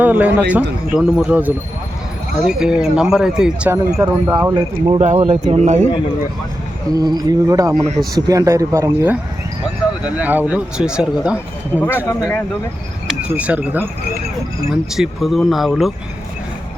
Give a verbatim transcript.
లేనొచ్చు రెండు మూడు రోజులు. అది నంబర్ అయితే ఇచ్చాను. ఇంకా రెండు ఆవులు అయితే మూడు ఆవులు అయితే ఉన్నాయి. ఇవి కూడా మనకు సుపియాన్ డైరీ ఫారం ఇవే ఆవులు. చూశారు కదా చూశారు కదా మంచి పొదువున్న ఆవులు.